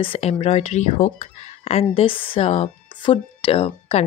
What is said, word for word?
this embroidery hook and this uh, food uh,